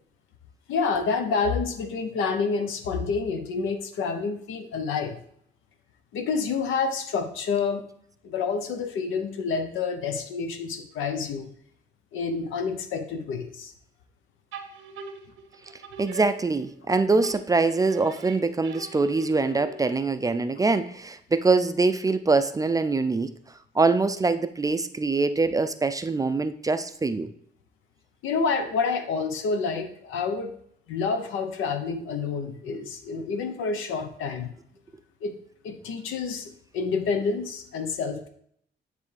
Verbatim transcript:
Yeah, that balance between planning and spontaneity makes traveling feel alive because you have structure but also the freedom to let the destination surprise you in unexpected ways. Exactly. And those surprises often become the stories you end up telling again and again because they feel personal and unique, almost like the place created a special moment just for you. You know what, what I also like? I would love how traveling alone is, you know, even for a short time. It, it teaches independence and self